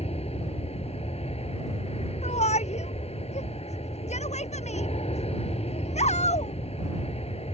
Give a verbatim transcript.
Who are you? Get away from me! No!